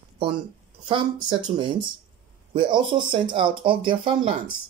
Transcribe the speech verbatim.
on farm settlements were also sent out of their farmlands.